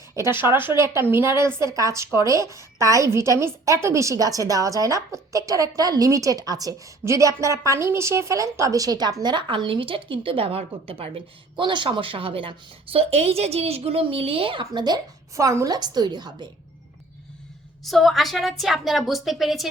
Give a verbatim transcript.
এটা সরাসরি একটা মিনারেলসের কাজ করে, তাই ভিটামিনস এত বেশি গাছে দেওয়া যায় না, প্রত্যেকটার একটা লিমিটেড আছে। যদি আপনারা পানি মিশিয়ে ফেলেন তবে সেটা আপনারা আনলিমিটেড কিন্তু ব্যবহার করতে পারবেন, কোনো সমস্যা হবে না। সো এই যে জিনিসগুলো মিলিয়ে আপনাদের ফর্মুলাক্স তৈরি হবে। সো আশা রাখছি আপনারা বুঝতে পেরেছেন